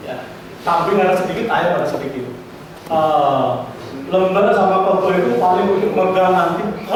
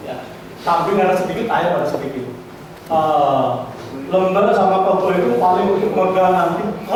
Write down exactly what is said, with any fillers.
Ya, kambing ada sedikit, ayam ada sedikit. Uh, lembar sama kerbau itu paling untuk megang nanti